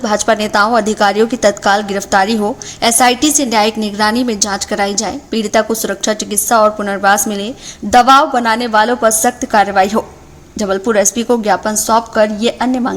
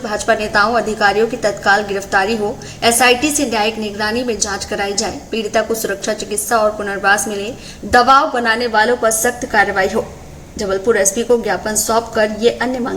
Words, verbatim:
भाजपा नेताओं अधिकारियों की तत्काल गिरफ्तारी हो, एसआईटी से न्यायिक निगरानी में जांच कराई जाए, पीड़िता को सुरक्षा, चिकित्सा और पुनर्वास मिले, दबाव बनाने वालों पर सख्त कार्रवाई हो। जबलपुर एसपी को ज्ञापन सौंपकर ये अन्य मांग